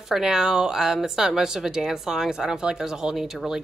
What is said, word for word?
for now. Um, it's not much of a dance song, so I don't feel like there's a whole need to really